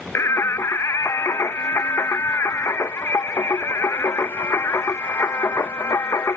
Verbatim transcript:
(no speech)